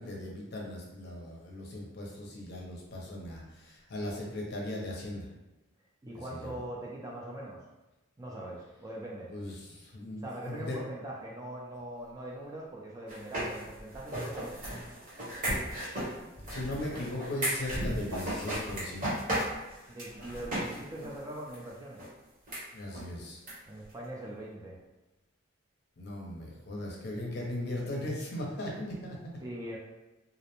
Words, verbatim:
le debitan las, la, los impuestos y ya los pasan a, a la Secretaría de Hacienda. ¿Y cuánto sí. te quita más o menos? No sabes, o depende. Pues, o sea, me refiero a un porcentaje, no, no, no de números, porque eso dependerá del porcentaje. Si no me equivoco, es cerca del veintiséis por ciento. ¿Y el municipio se ha cerrado con inversiones? Así es. En España es el veinte por ciento. No me jodas, que bien que no invierto en España. Sí, bien.